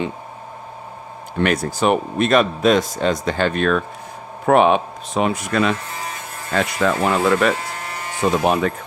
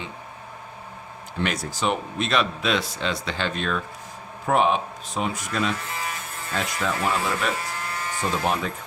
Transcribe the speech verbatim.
amazing. So we got this as the heavier prop, so I'm just gonna etch that one a little bit so the Bonding